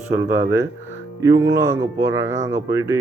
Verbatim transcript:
சொல்கிறாரு. இவங்களும் அங்கே போகிறாங்க. அங்கே போயிட்டு